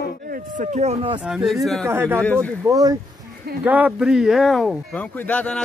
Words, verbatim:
Esse aqui é o nosso Amigos querido carregador de boi, Gabriel. Vamos cuidar da